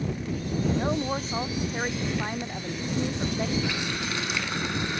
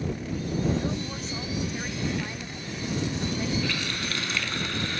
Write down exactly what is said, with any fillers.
No more solitary confinement of an accused or petty thief.